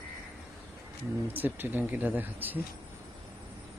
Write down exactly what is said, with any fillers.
Safety ট্যাঙ্কিটা দেখাচ্ছি।